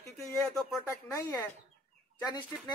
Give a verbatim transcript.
क्योंकि ये तो प्रोटेक्ट नहीं है, चैन स्ट्रिप